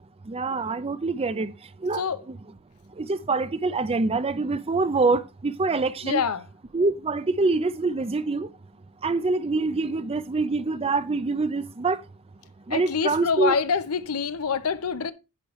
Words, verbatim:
Yeah, I totally get it. You know, So it's just political agenda that you before vote, before election, yeah, these political leaders will visit you and say like, we'll give you this, we'll give you that, we'll give you this. But when at it least comes to provide us the clean water to drink.